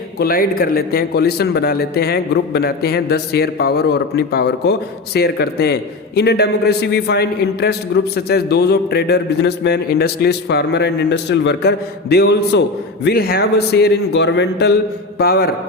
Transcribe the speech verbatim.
Collide कर लेते हैं, कोलिशन बना लेते हैं, ग्रुप बनाते हैं, दस शेयर पावर और अपनी पावर को शेयर करते हैं। इन a democracy we find interest group such as those of trader, businessman, industrialist, farmer and industrial worker. They also will have a share in governmental power.